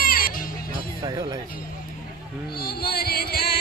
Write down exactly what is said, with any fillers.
Sa'yo lang. Hmm.